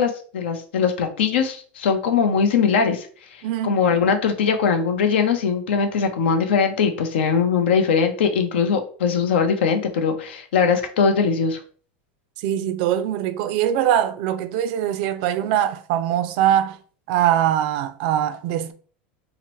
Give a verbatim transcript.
las de las de los platillos son como muy similares, Ujú. como alguna tortilla con algún relleno, simplemente se acomodan diferente y pues tienen un nombre diferente, e incluso pues un sabor diferente, pero la verdad es que todo es delicioso. Sí, sí, todo es muy rico. Y es verdad, lo que tú dices es cierto. Hay una famosa ah, ah,